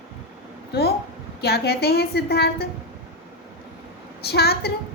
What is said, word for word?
तो क्या कहते हैं सिद्धार्थ? छात्र